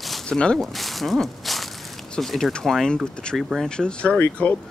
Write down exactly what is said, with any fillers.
It's another one. Oh. So it's intertwined with the tree branches. Charlie, you cold?